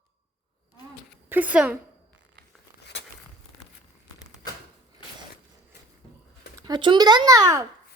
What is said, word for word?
Prison. 아, 준비됐나?